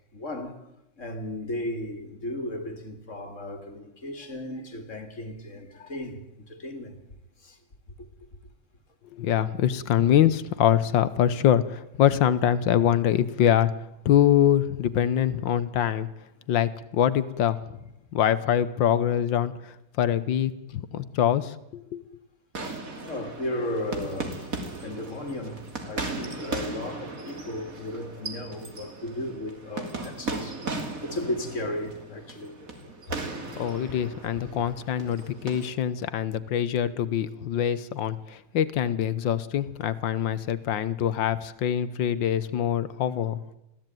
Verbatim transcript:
One, and they do everything from uh, communication to banking to entertain, entertainment. Yeah, it's convinced or so- for sure, but sometimes I wonder if we are too dependent on time. Like, what if the Wi Fi progress down for a week or chores? Oh, pure uh, pandemonium. I think a lot of people wouldn't know what to do with uh, access. It's a bit scary, actually. Oh, it is, and the constant notifications and the pressure to be always on. It can be exhausting. I find myself trying to have screen free days more often.